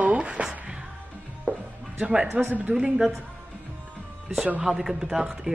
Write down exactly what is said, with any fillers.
hoofd. Zeg maar, het was de bedoeling dat... Zo had ik het bedacht eerst.